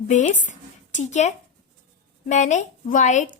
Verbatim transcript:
Base, ठीक है। मैंने वाइट